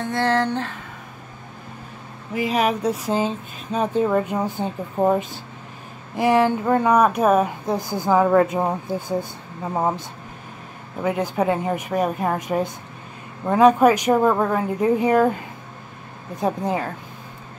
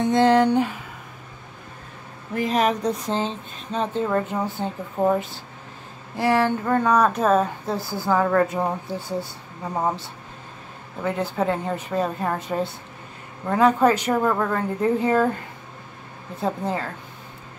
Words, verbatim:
And then we have the sink, not the original sink, of course. And we're not, uh, this is not original, this is my mom's that we just put in here so we have a counter space. We're not quite sure what we're going to do here. It's up in the air.